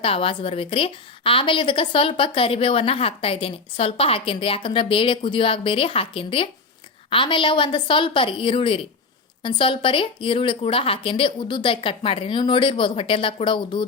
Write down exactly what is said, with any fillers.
ಆವಾಜ್ ಬರ್ಬೇಕ್ರಿ. ಆಮೇಲೆ ಇದಕ್ಕೆ ಸ್ವಲ್ಪ ಕರಿಬೇವನ್ನ ಹಾಕ್ತಾ ಇದ್ದೀನಿ. ಸ್ವಲ್ಪ ಹಾಕೇನ್ರಿ, ಯಾಕಂದ್ರೆ ಬೇಳೆ ಕುದಿಯುವಾಗ ಬೇರೆ ಹಾಕೇನ್ರಿ. ಆಮೇಲೆ ಒಂದು ಸ್ವಲ್ಪ ರೀ ಈರುಳ್ಳಿ ರೀ ಒಂದು ಸ್ವಲ್ಪ ರೀ ಈರುಳ್ಳಿ ಕೂಡ ಹಾಕೇನ್ರಿ. ಉದ್ದುದ್ದಾಗಿ ಕಟ್ ಮಾಡ್ರಿ. ನೀವು ನೋಡಿರ್ಬೋದು ಹೋಟೆಲ್ದಾಗ ಕೂಡ ಉದ್ದು